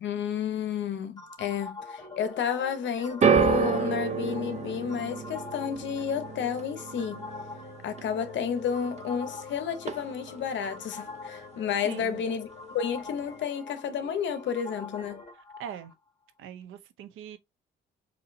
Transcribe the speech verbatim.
Hum, é. Eu tava vendo no Airbnb mais questão de hotel em si. Acaba tendo uns relativamente baratos. Mas no Sim. Airbnb põe é que não tem café da manhã, por exemplo, né? É, aí você tem que